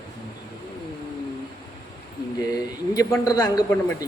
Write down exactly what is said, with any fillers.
இங்கே இங்கே பண்ணுறதை அங்கே பண்ண மாட்டீங்க.